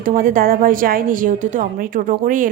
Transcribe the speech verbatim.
তোমাদের দাদাভাই যায়নি যেহেতু, তো আমরাই টোটো করেই